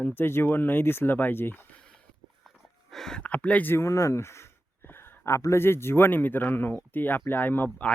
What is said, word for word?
त्यांचं जीवन नाही दिसलं पाहिजे. आपल्या जीवनात आपलं जे जीवन आहे मित्रांनो, ते आपल्या आई मा